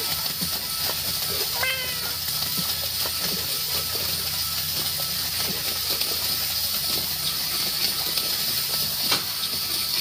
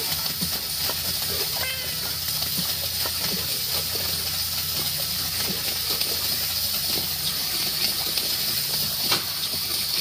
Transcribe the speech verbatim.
(no speech)